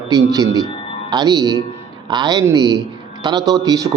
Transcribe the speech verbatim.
పట్టించింది అని ఆయన్ని తనతో తీసుకు